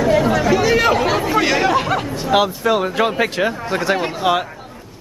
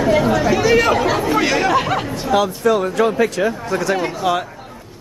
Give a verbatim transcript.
Oh, I'm filming. Do you want a picture? So I can take one. All right.